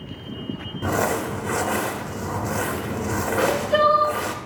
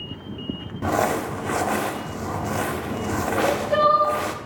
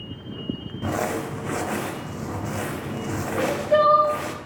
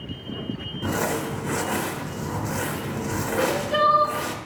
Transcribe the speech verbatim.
(no speech)